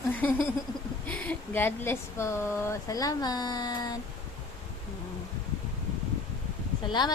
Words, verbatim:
God bless po. Salamat. Salamat.